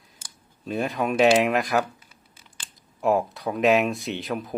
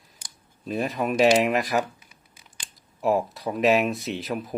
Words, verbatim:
เนื้อทองแดงนะครับออกทองแดงสีชมพู